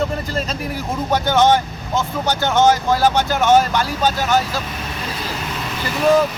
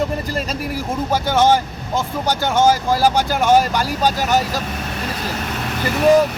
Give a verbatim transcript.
ওখানে ছিলেন, এখান থেকে নাকি গরু পাচার হয়, অস্ত্র পাচার হয়, কয়লা পাচার হয়, বালি পাচার হয়, এইসব শুনেছিলেন। সেগুলো